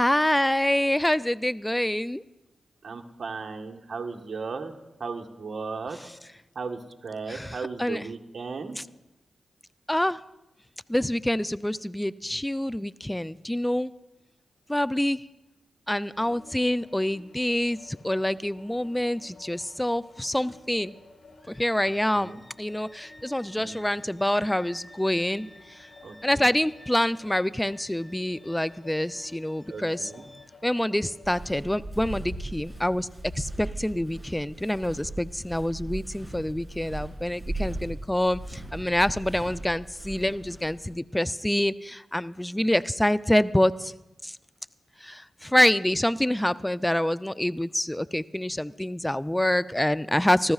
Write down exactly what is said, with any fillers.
Hi, how's your day going? I'm fine. How is yours? How is work? How is stress? How is the On weekend? oh, this weekend is supposed to be a chilled weekend. You know, probably an outing or a date or like a moment with yourself, something. But here I am. You know, just want to just rant about how it's going. Honestly, I Okay. didn't plan for my weekend to be like this, you know, because Okay. when Monday started, when, when Monday came, I was expecting the weekend. When I mean I was expecting, I was waiting for the weekend. That when the weekend is going to come, I'm going to have somebody I want to go and see. Let me just go and see the person. I'm just really excited, but Friday, something happened that I was not able to, okay, finish some things at work and I had to